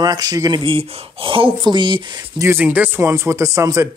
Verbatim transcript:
We're actually going to be hopefully using this one with the sums that